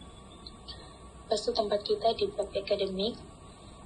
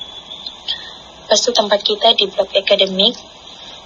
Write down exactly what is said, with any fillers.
Lepas tu tempat kita di blok akademik.